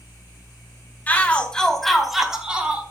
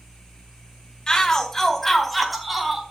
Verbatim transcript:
Ow! Ow! Ow! Ow! Ow!